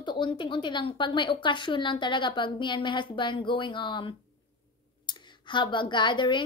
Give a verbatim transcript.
to unting-unti lang, pag may occasion lang talaga, pag me and my husband going um have a gathering,